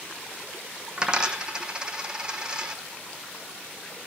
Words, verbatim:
(no speech)